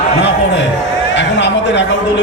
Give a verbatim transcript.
না পড়ে এখন আমাদের এগারো দলীয়